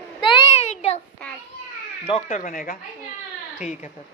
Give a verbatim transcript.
Doctor doctor बनेगा, ठीक है फिर।